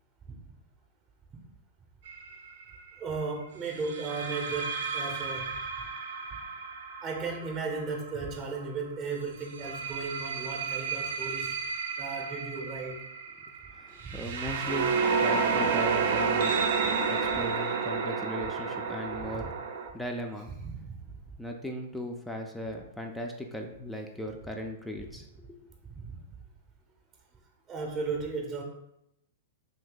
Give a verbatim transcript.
Uh, me too. Uh, made that. Uh, so I can imagine that the challenge with everything else going on. What kind of stories uh, did you write? Uh, mostly character-driven dramas exploring complex relationship and more dilemma. Nothing too fast, uh, fantastical like your current reads. Absolutely, it's a